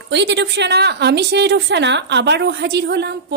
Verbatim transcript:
ওই রূপসানা, আমি সেই রূপসানা আবারও হাজির হলাম